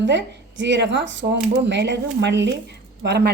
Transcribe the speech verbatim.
வந்து ஜீரகம், சோம்பு, மிளகு, மல்லி, வரமிளகாய்